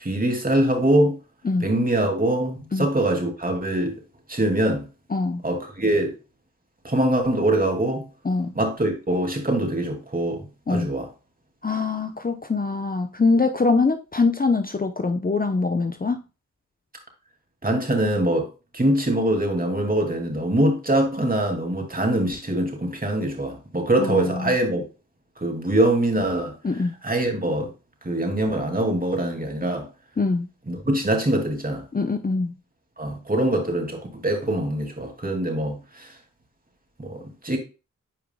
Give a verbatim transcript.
비리쌀하고 응, 백미하고 응, 섞어가지고 밥을 지으면 어, 어 그게 포만감도 오래 가고 어, 맛도 있고 식감도 되게 좋고 아주 어. 좋아. 아, 그렇구나. 근데 그러면은 반찬은 주로 그럼 뭐랑 먹으면 좋아? 반찬은 뭐 김치 먹어도 되고 나물 먹어도 되는데 너무 짜거나 너무 단 음식은 조금 피하는 게 좋아. 뭐 그렇다고 해서 아, 아예 뭐 그 무염이나 응, 응, 아예 뭐 그 양념을 안 하고 먹으라는 게 아니라 응, 너무 지나친 것들 있잖아. 응, 응, 응. 어, 그런 것들은 조금 빼고 먹는 게 좋아. 그런데 뭐, 뭐,